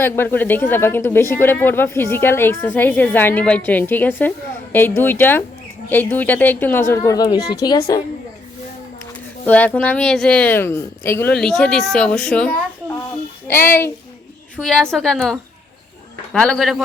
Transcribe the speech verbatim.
একবার করে দেখে যাবা, কিন্তু বেশি করে পড়বা physical exercise a journey by train, ঠিক আছে? এই দুইটা এই দুইটাতে একটু নজর করবা বেশি, ঠিক আছে? তো এখন আমি এই যে এগুলো লিখে দিচ্ছি অবশ্য। এই শুয়ে আসো কেন? ভালো করে